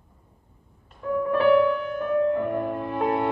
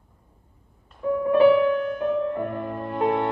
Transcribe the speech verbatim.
(no speech)